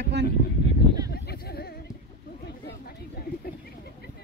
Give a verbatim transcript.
এখন